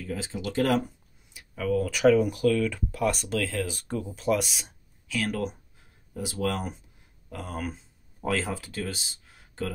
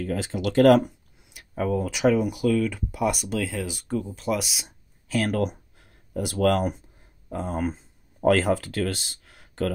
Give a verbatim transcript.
You guys can look it up. I will try to include possibly his Google Plus handle as well. Um, all you have to do is